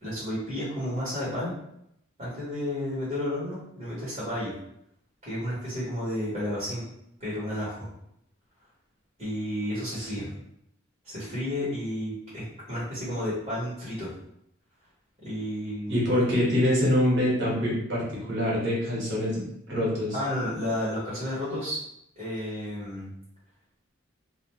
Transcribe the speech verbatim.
La sopaipilla es como masa de pan antes de, de meterlo al horno, le metes zapallo, que es una especie como de calabacín, pero un ajo. Y eso se fríe. Se fríe y es una especie como de pan frito. ¿Y Y por qué tiene ese nombre tan bi- particular de calzones rotos? ah, no, no, la- los calzones rotos, em,